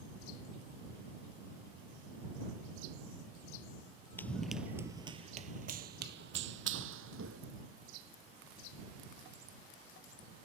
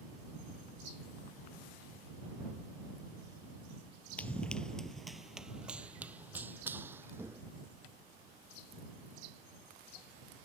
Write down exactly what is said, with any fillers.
(no speech)